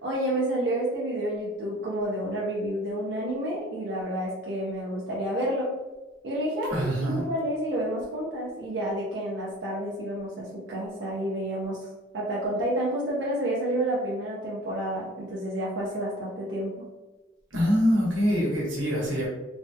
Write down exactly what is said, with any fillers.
Oye, me salió este video en YouTube como de una review de un anime y la verdad es que me gustaría verlo. Y yo le dije, ah, pues Ajá. ándale, si lo vemos juntas. Y ya de que en las tardes íbamos a su casa y veíamos Attack on Titan, justo apenas había salido la primera temporada, entonces ya fue hace bastante tiempo. Ah, ok, ok, sí, hace ya